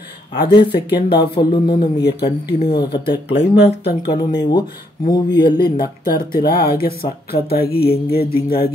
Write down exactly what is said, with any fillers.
ಅದೇ ಸೆಕೆಂಡ್ ಹಾಫಲ್ಲೂ ನಿಮಗೆ ಕಂಟಿನ್ಯೂ ಆಗುತ್ತೆ. ಕ್ಲೈಮ್ಯಾಕ್ಸ್ ತನಕ ನೀವು ಮೂವಿಯಲ್ಲಿ ನಗ್ತಾ ಇರ್ತೀರಾ, ಹಾಗೆ ಸಖತ್ತಾಗಿ ಎಂಗೇಜಿಂಗ್ ಆಗಿ